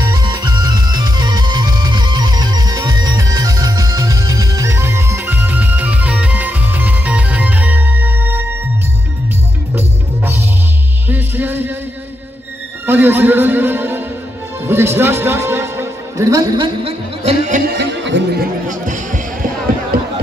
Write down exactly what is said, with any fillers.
Audio studio, music start, gentlemen, in in in.